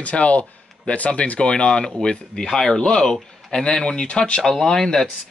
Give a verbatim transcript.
tell that something's going on with the high or low, and then when you touch a line that's